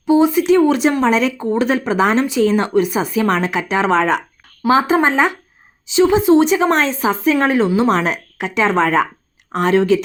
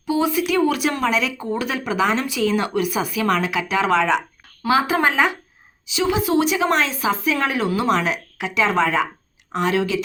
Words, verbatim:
Positive ഊർജം വളരെ കൂടുതൽ പ്രദാനം ചെയ്യുന്ന ഒരു സസ്യമാണ് കറ്റാർ വാഴ. മാത്രമല്ല ശുഭസൂചകമായ സസ്യങ്ങളിലൊന്നുമാണ് കറ്റാർ വാഴ. ആരോഗ്യത്തിന്